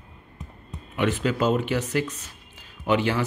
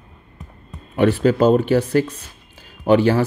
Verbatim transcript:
और इस पे पावर क्या सिक्स, और यहाँ